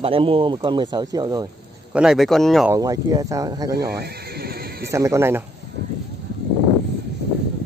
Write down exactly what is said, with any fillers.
Bạn em mua một con mười sáu triệu rồi. Con này với con nhỏ ở ngoài kia sao, hai con nhỏ ấy. Đi xem mấy con này nào.